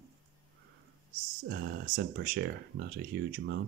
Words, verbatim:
uh, cent per share, not a huge amount.